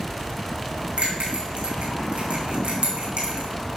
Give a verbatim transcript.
(no speech)